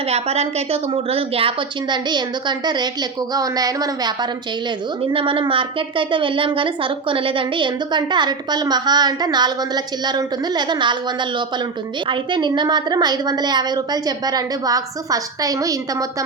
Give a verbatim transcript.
వ్యాపారానికి అయితే ఒక మూడు రోజులు గ్యాప్ వచ్చిందండి. ఎందుకంటే రేట్లు ఎక్కువగా ఉన్నాయని మనం వ్యాపారం చేయలేదు. నిన్న మనం మార్కెట్ కి అయితే వెళ్ళాం కానీ సరుకు కొనలేదండి. ఎందుకంటే అరటిపళ్ళు మహా అంటే నాలుగు వందల చిల్లర ఉంటుంది లేదా నాలుగు వందల లోపల ఉంటుంది. అయితే నిన్న మాత్రం ఐదు వందల యాభై రూపాయలు చెప్పారండి బాక్స్. ఫస్ట్ టైం ఇంత మొత్తం